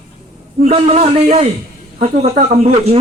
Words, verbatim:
Dan malah liyay. Ato kata kambuot